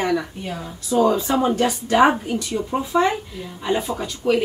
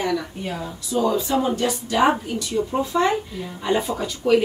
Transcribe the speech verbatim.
Yeah. So someone just dug into your profile, yeah. alafu akachukua ile